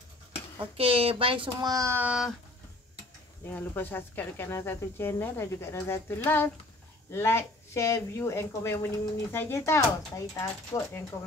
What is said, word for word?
Okey, bye semua. Jangan lupa subscribe dekat Nazatu channel dan juga Nazatu Live. Like, share, view and komen benda-benda saja tau. Saya takut yang komen